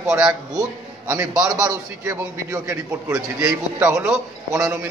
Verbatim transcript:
পর এক বুথ আমি বারবার ওসিকে এবং বিডিওকে রিপোর্ট করেছি যে এই বুথটা হলো পনেরো মিনিট